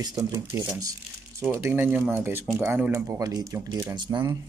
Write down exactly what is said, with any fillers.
piston ring clearance. So tingnan nyo mga guys kung gaano lang po kaliit yung clearance ng